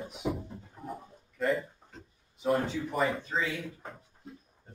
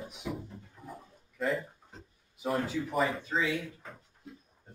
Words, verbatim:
Okay, so in two point three,